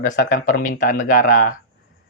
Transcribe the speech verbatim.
berdasarkan permintaan negara